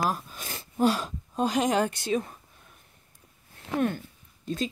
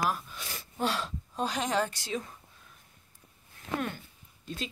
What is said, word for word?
Huh? Oh, oh, hey, Alexio. Hmm. You think